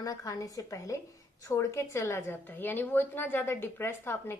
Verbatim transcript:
खाना खाने से पहले छोड़ के चला जाता है, यानी वो इतना ज्यादा डिप्रेस था अपने